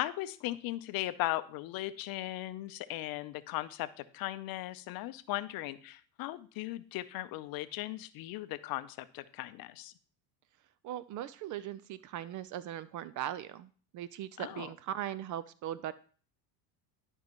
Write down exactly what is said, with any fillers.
I was thinking today about religions and the concept of kindness, and I was wondering, how do different religions view the concept of kindness? Well, most religions see kindness as an important value. They teach that being Oh, kind helps build better.